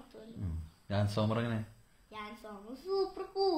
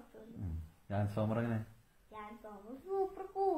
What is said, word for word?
Jangan Sommer എങ്ങനെ? Jangan Sommer super cool.